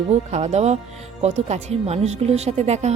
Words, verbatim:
খাওয়া দাওয়া, কত কাছের মানুষগুলোর সাথে দেখা